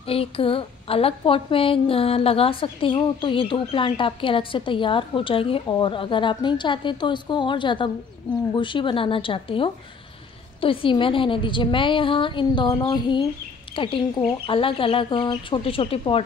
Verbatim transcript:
एक अलग पॉट में लगा सकते हो तो ये दो प्लांट आपके अलग से तैयार हो जाएंगे। और अगर आप नहीं चाहते तो इसको और ज़्यादा बुशी बनाना चाहते हो तो इसी में रहने दीजिए। मैं यहाँ इन दोनों ही कटिंग को अलग अलग छोटे छोटे पॉट